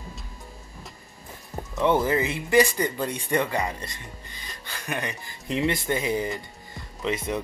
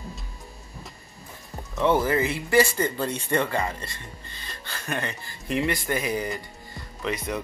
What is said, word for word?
Oh, there, he missed it, but he still got it. He missed the head, but he still